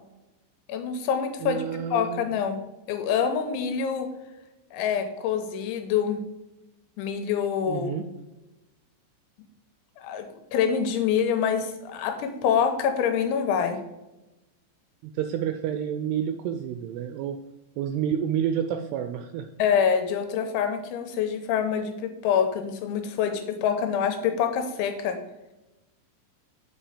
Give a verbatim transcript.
Eu não sou muito fã de pipoca Hum. não. Eu amo milho, eh, cozido, milho Uhum. ah, creme de milho, mas a pipoca pra mim não vai. Então você prefere o milho cozido, né? Ou os milho, o milho de outra forma. É, de outra forma que não seja em forma de pipoca. Não sou muito fã de pipoca não, acho pipoca seca.